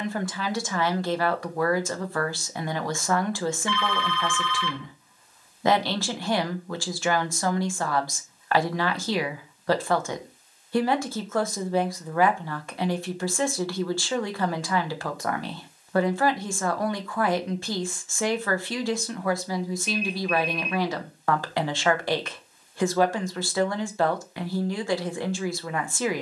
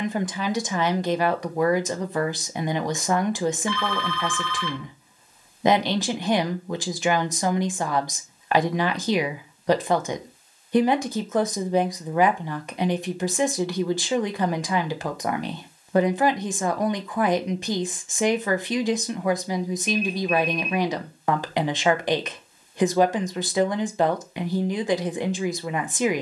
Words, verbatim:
and from time to time gave out the words of a verse, and then it was sung to a simple, impressive tune. That ancient hymn, which has drowned so many sobs, I did not hear, but felt it. He meant to keep close to the banks of the Rappahannock, and if he persisted, he would surely come in time to Pope's army. But in front he saw only quiet and peace, save for a few distant horsemen who seemed to be riding at random, bump and a sharp ache. His weapons were still in his belt, and he knew that his injuries were not serious.